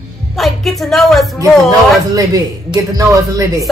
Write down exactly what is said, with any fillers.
like get to know us more. Get to know us a little bit. Get to know us a little bit. So